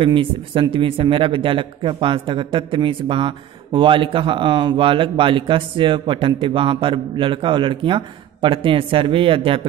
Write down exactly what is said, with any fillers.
सप्तमी से मेरा विद्यालय पाँच तक, तत्मी से वहाँ बालिका बालक बालिका से पठन्ते, वहाँ पर लड़का और लड़कियाँ पढ़ते हैं। सर्वे अध्यापक